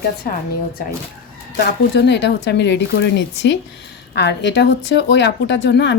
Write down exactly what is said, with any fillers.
কাছে আমিও চাই। তো আপুর জন্য এটা হচ্ছে আমি রেডি করে নিচ্ছি, আর এটা হচ্ছে ওই আপুটার জন্য